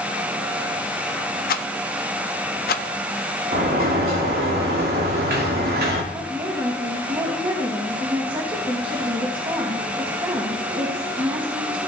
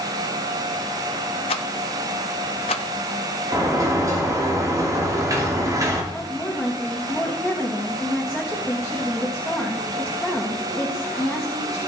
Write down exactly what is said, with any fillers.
More likely, more irritable, to have such a fish that made its form, its bones, its nasty